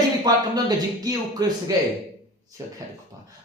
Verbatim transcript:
Part come down the G Q Chris Gay. So,